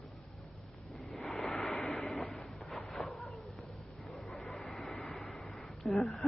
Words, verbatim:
Yeah.